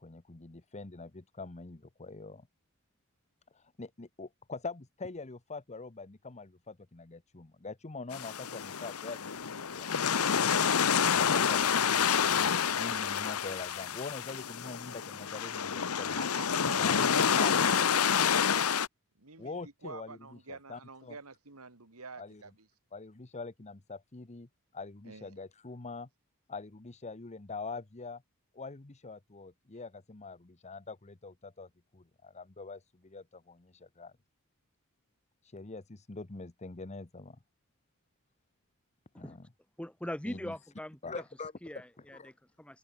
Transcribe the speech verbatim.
kwenye kujidefend na vitu kama hivyo. Kwa hiyo ni, ni, kwa sababu style aliyofuatwa Robert ni kama alivyofuatwa kina Gachuma. Gachuma unaona wakati alifuatwa mimi mwaka wa lazima uone zaidi kununua nyumba kwa karibu mimi nilikuwa anaongea anaongea na simu na ndugu yake kabisa. Walirudisha wale kina Msafiri, alirudisha hey. Gachuma, alirudisha yule Ndawavya, walirudisha watu wote. Yeye yeah, akasema arudisha, anataka kuleta utata wa Kikuria. Akaambiwa basi subiria tutakuonyesha kazi. Sheria sisi ndio tumezitengeneza bana. Kuna video hapo kama kusikia ya dakika kama